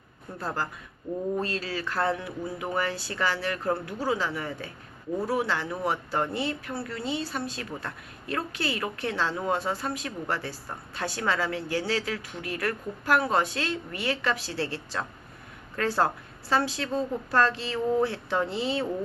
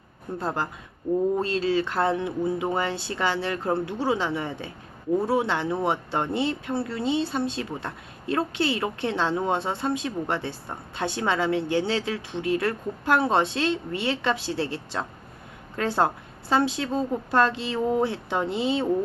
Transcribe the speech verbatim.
봐봐. 오 일간 운동한 시간을 그럼 누구로 나눠야 돼? 오로 나누었더니 평균이 삼십오다. 이렇게 이렇게 나누어서 삼십오가 됐어. 다시 말하면 얘네들 둘이를 곱한 것이 위의 값이 되겠죠. 그래서 삼십오 곱하기 오 했더니 오